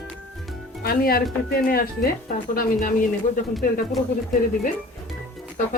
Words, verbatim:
পানি আর একটু টেনে আসলে তারপর আমি নামিয়ে নেব। যখন তেলটা পুরোপুরি ছেড়ে দিবে তখন